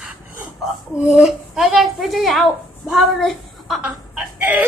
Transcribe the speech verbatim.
大家飞机要跑了。